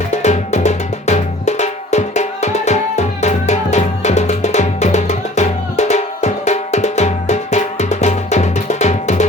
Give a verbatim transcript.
(no speech)